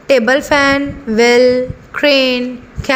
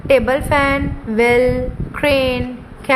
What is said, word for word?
table fan, wheel, crane,